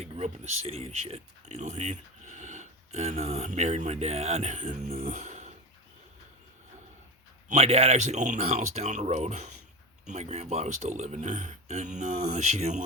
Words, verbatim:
I grew up in the city and shit, you know what I mean? And uh, married my dad, and uh, my dad actually owned the house down the road. My grandfather was still living there, and uh, she didn't want